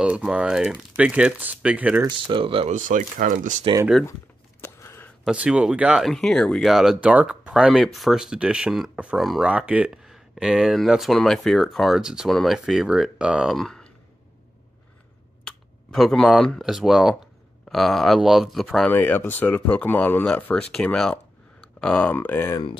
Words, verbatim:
of my big hits, big hitters, so that was like kind of the standard. Let's see what we got in here. We got a Dark Primeape First Edition from Rocket, and that's one of my favorite cards. It's one of my favorite um, Pokemon as well. Uh, I loved the Primeape episode of Pokemon when that first came out, um, and